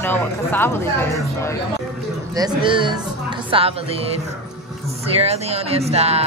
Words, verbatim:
know what cassava leaf is. This is cassava leaf, Sierra Leone style.